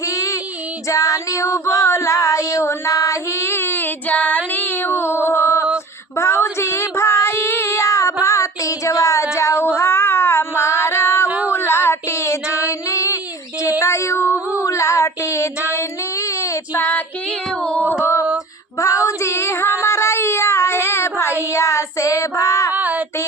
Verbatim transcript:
ही जानियो बोलायो नाही जानियो भौजी भाईया भतीजवा जाऊहा मारा उलाटी जिनी चितायु उलाटी जिनी ताकियो भौजी हमारा है भैया से भा